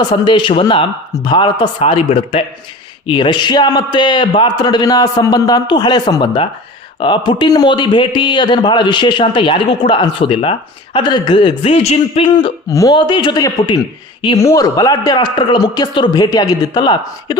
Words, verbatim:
ಸಂದೇಶವನ್ನು ಭಾರತ ಸಾರಿಬಿಡುತ್ತೆ. ಈ ರಷ್ಯಾ ಮತ್ತು ಭಾರತ ನಡುವಿನ ಸಂಬಂಧ ಅಂತೂ ಹಳೆ ಸಂಬಂಧ. ಪುಟಿನ್ ಮೋದಿ ಭೇಟಿ ಅದೇನು ಬಹಳ ವಿಶೇಷ ಅಂತ ಯಾರಿಗೂ ಕೂಡ ಅನಿಸೋದಿಲ್ಲ. ಆದರೆ ಕ್ಸಿ ಜಿನ್ಪಿಂಗ್, ಮೋದಿ ಜೊತೆಗೆ ಪುಟಿನ್ ಈ ಮೂವರು ಬಲಾಢ್ಯ ರಾಷ್ಟ್ರಗಳ ಮುಖ್ಯಸ್ಥರು ಭೇಟಿಯಾಗಿದ್ದಿತ್ತಲ್ಲ, ಇದು